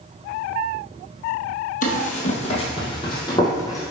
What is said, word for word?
(no speech)